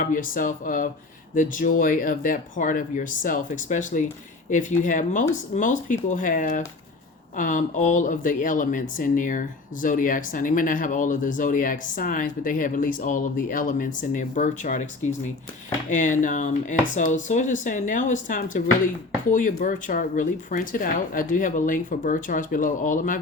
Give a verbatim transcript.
yourself of the joy of that part of yourself, especially if you have, most most people have um, all of the elements in their zodiac sign. They may not have all of the zodiac signs, but they have at least all of the elements in their birth chart, excuse me. And um, and so Source is saying now it's time to really pull your birth chart, really print it out. I do have a link for birth charts below all of my